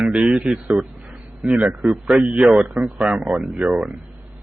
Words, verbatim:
ดีที่สุดนี่แหละคือประโยชน์ของความอ่อนโยน